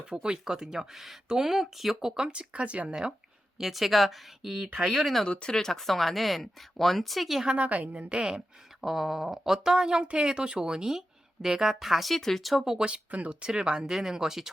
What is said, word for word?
보고 있거든요. 너무 귀엽고 깜찍하지 않나요? 예, 제가 이 다이어리나 노트를 작성하는 원칙이 하나가 있는데 어, 어떠한 형태에도 좋으니 내가 다시 들춰보고 싶은 노트를 만드는 것이